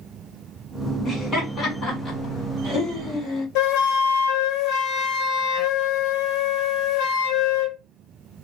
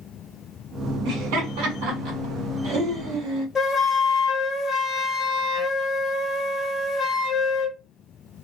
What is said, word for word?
(no speech)